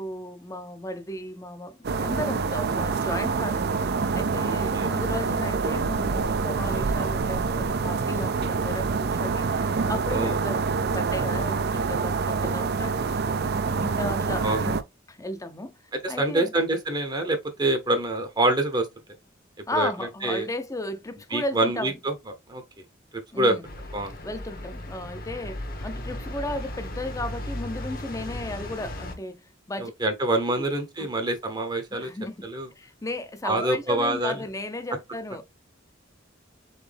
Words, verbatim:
మా మరిది మామ అందరం జాయింట్ ఫ్యామిలీ. అయితే ఏమైందంటే అప్పుడు సండే వెళ్తాము. అయితే సండే సండేసేనేనా లేకపోతే ఎప్పుడన్నా హాలిడేస్ కూడా వస్తుంటాయి? ఎప్పుడు ఎట్లంటే హాలిడేస్ ట్రిప్స్ కూడా వీక్ ఒక వెళ్తుంటాం. Week okay. ట్రిప్స్ కూడా హ్మ్. వెళ్తుంటారు. బావుంది. వెళ్తుంటాం. ఆహ్, అయితే అంటే ట్రిప్స్ కూడా అది పెద్దది కాబట్టి ముందు నుంచి నేనే అది కూడా అంటే ఓకే. బడ్జెట్ అంటే ఒక మంత్ నుంచి మళ్ళీ సమావేశాలు, చర్చలు, నే సమావేశాలేం కాదు. వాదోపవాదాలు. నేనే జెప్తాను.